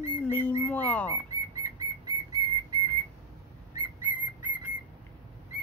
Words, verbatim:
Limo.